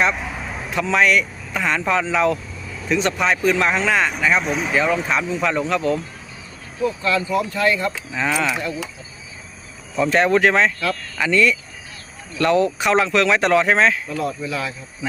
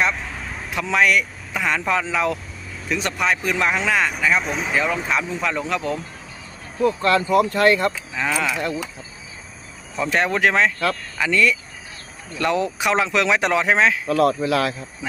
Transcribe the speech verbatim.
ครับทำไมทหารพรานเราถึงสะพายปืนมาข้างหน้านะครับผมเดี๋ยวลองถามลุงพาหลงครับผมพวกการพร้อมใช้ครับอ่าพร้อมใช้อาวุธครับพร้อมใช้อาวุธใช่ไหมครับอันนี้เราเข้ารังเพลิงไว้ตลอดใช่ไหมตลอดเวลาครับ